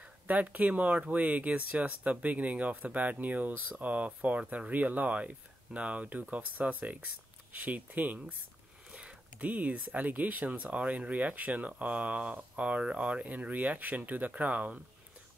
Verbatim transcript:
That Kmart wig is just the beginning of the bad news uh, for the real life. Now, Duke of Sussex, she thinks these allegations are in reaction uh, are are in reaction to the Crown,